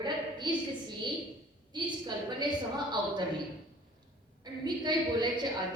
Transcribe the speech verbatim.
ती दिसली तीच कल्पनेसह अवतरली आणि मी काही बोलायचे आधी